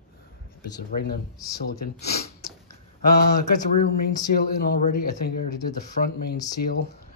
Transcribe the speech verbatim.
Bits of random silicon. Uh, got the rear main seal in already. I think I already did the front main seal.